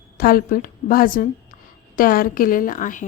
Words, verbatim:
थालीपीठ भाजून तयार केलेलं आहे.